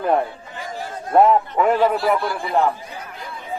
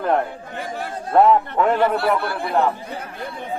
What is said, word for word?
হয়ে যাবে, দোয়া করে দিলাম।